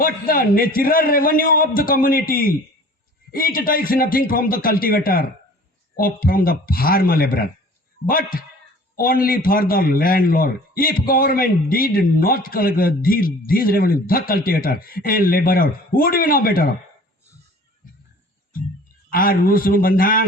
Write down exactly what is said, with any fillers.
What's the natural revenue of the community? It takes nothing from the cultivator or from the farmer laborer, but only for the landlord. If government did not collect these revenue, the cultivator and laborer would be no better off. Our rules, bandhan